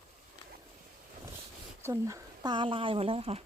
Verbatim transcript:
จนตาลายหมดแล้วค่ะ